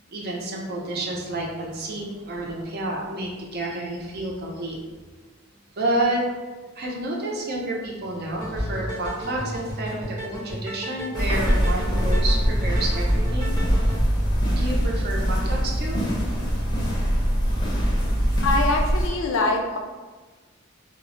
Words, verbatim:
Even simple dishes like pancit or lumpia make the gathering feel complete. But I've noticed younger people now prefer potlucks instead of the old tradition where one host prepares everything. Do you prefer potlucks too? I actually like